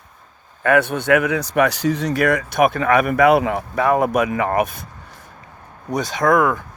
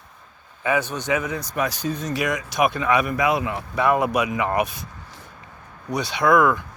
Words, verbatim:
as was evidenced by Susan Garrett talking to Ivan Balabanov with her